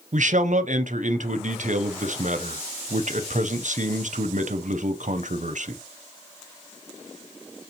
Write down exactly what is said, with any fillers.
We shall not enter into a detail of this matter, which at present seems to admit of little controversy.